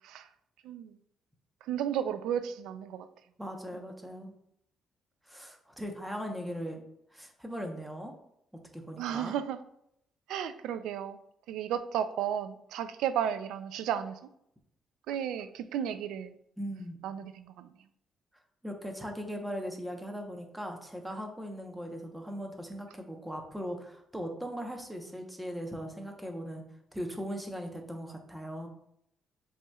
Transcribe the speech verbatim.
좀 긍정적으로 보여지진 않는 것 같아요. 맞아요, 맞아요. 되게 다양한 얘기를 해버렸네요. 어떻게 보니까. 그러게요. 되게 이것저것 자기계발이라는 주제 안에서 꽤 깊은 얘기를 음. 나누게 된 것 같네요. 이렇게 자기 개발에 대해서 이야기하다 보니까 제가 하고 있는 거에 대해서도 한 번 더 생각해보고 앞으로 또 어떤 걸 할 수 있을지에 대해서 생각해보는 되게 좋은 시간이 됐던 것 같아요.